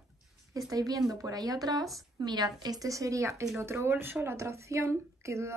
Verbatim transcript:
estáis viendo por ahí atrás, mirad, este sería el otro bolso, la otra opción, que